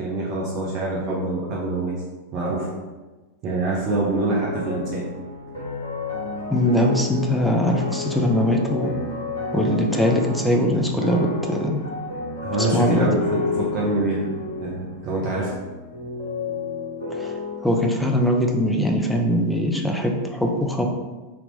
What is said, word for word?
يعني خلاص هو شاعر الحب أبو نواس معروف، يعني عارف لو بنقولها حتى في الأمثال. لا بس انت عارف قصته لما مات و- واللي بتاع اللي كان سايبه الناس كلها بت هو أنا مش بتسمعه فاكر أوي، يعني. فكرني بيها لو أنت عارف. هو كان فعلا راجل يعني فاهم بيحب حب وخب